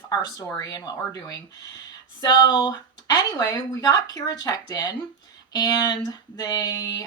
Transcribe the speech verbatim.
our story and what we're doing. So anyway, we got Kira checked in, and they